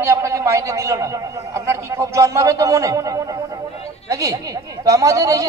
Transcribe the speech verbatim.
আপনাকে মাইনে দিল না, আপনার কি ক্ষোভ জন্মাবে তো মনে নাকি? তো আমাদের এই